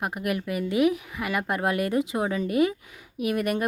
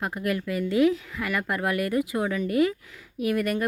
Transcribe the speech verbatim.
పక్కకి వెళ్ళిపోయింది. అలా పర్వాలేదు చూడండి. ఈ విధంగా